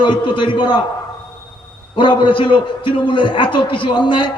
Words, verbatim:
ঐক্য তৈরি করা। ওরা বলেছিল তৃণমূলের এত কিছু অন্যায়